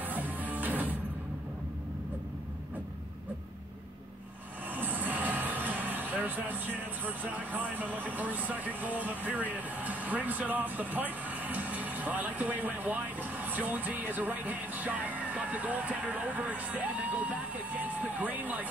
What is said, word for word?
There's that chance for Zach Hyman, looking for his second goal of the period. Brings it off the pipe. Oh, I like the way it went wide. Jonesy is a right-hand shot. Got the goaltender to overextend and then go back against the grain like